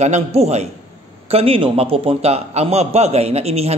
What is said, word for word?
kanang buhay, kanino mapupunta ang mga bagay na inihandog